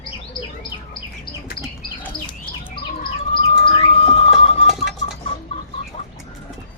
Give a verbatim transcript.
(no speech)